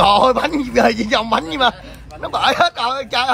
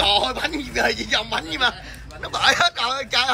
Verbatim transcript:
Trời ơi, bánh gì, gì dòng bánh gì mà nó bể hết, trời ơi trời.